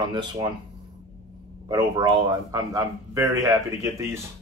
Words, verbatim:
on this one. But overall, I'm, I'm, I'm very happy to get these.